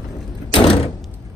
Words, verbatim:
(no speech)